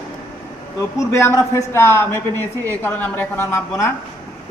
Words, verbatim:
তো পূর্বে আমরা ফেসটা মেপে নিয়েছি, এই কারণে আমরা এখন আর মাপবো না।